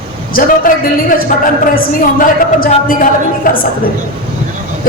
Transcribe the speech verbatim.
ਜਦੋਂ ਤੱਕ ਦਿੱਲੀ ਵਿੱਚ ਬਟਨ ਪ੍ਰੈਸ ਨਹੀਂ ਹੁੰਦਾ ਹੈ ਤਾਂ ਪੰਜਾਬ ਦੀ ਗੱਲ ਵੀ ਨਹੀਂ ਕਰ ਸਕਦੇ।